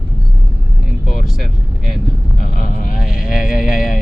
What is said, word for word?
Enforcer. Ayan. Uh, ay, ay, ay, ay, ay.